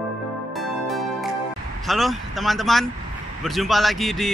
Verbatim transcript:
Halo teman-teman, berjumpa lagi di